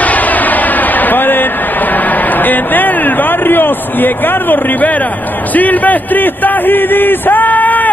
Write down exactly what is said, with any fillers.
En el barrio Ricardo Rivera, Silvestrista y dice...